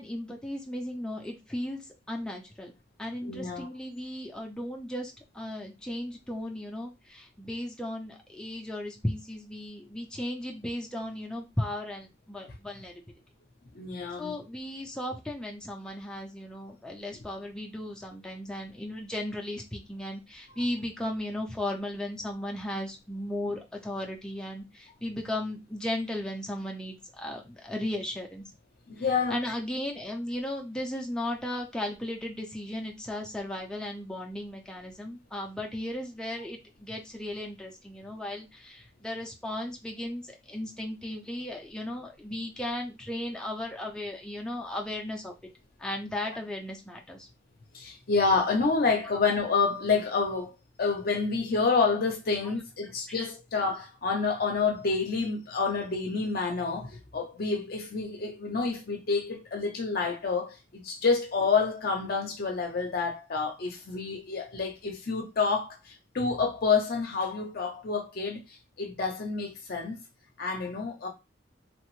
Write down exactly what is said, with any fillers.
empathy is missing, no, it feels unnatural. And Yeah. interestingly, we uh, don't just uh, change tone, you know, based on age or species. We we change it based on, you know, power and vul- vulnerability. Yeah. So we soften when someone has, you know, less power. We do sometimes, and you know, generally speaking, and we become, you know, formal when someone has more authority, and we become gentle when someone needs uh, reassurance. Yeah. And again, um, you know, this is not a calculated decision, it's a survival and bonding mechanism. Uh, but here is where it gets really interesting. You know, while the response begins instinctively, uh, you know, we can train our aware you know awareness of it, and that awareness matters. Yeah, I know, like when uh, like uh, uh, when we hear all these things, it's just uh, on a, on a daily on a daily manner. Uh, we if we if, you know if we take it a little lighter, it's just all come down to a level that uh, if we yeah, like if you talk to a person how you talk to a kid, it doesn't make sense. And you know uh,